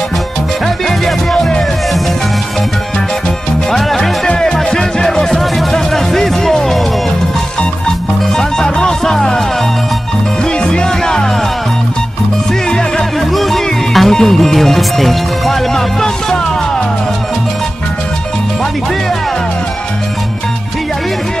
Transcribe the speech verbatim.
Emilia Flores. Para la gente de Machense, Rosario, San Francisco, Santa Rosa, Luisiana, Silvia Caturruni, audio y video Mister Palma Pampa, Manitea, Villa Virgen.